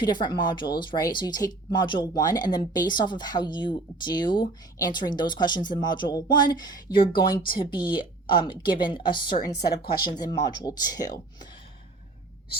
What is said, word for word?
two different modules, right? So you take module one, and then based off of how you do answering those questions in module one, you're going to be um, given a certain set of questions in module two.